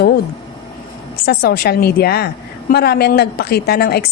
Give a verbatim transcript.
sa social media. Marami ang nagpakita ng